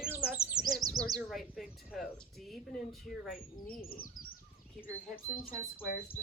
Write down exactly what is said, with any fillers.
your left hip towards your right big toe. Deepen into your right knee. Keep your hips and chest square to the